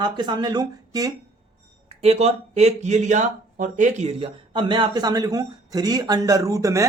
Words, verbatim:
आपके सामने लूं कि एक और एक ये लिया और एक ये लिया, अब मैं आपके सामने लिखूं थ्री अंडर रूट में